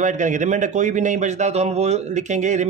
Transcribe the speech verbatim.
divide करेंगे, reminder कोई भी नहीं बचता तो हम वो लिखेंगे